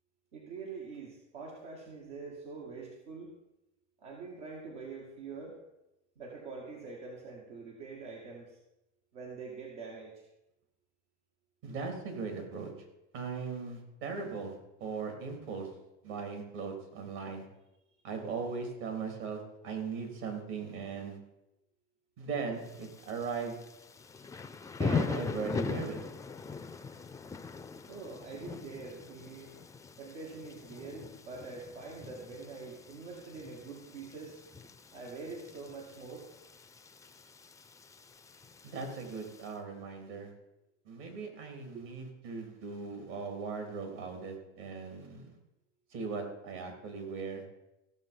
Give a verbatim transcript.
It really is. Fast fashion is there so wasteful. I've been trying to buy a fewer, better qualities items and to repair items when they get damaged. That's a great approach. I'm terrible for impulse buying clothes online. I've always tell myself I need something and then it arrives and I barely wear it. Oh, I did there. The temptation is real, but I find that when I invested in a good pieces, I wear it so much more. That's a good uh, reminder. Maybe I need to do a wardrobe audit and see what I actually wear.